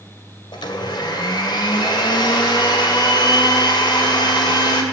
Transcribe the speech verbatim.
(no speech)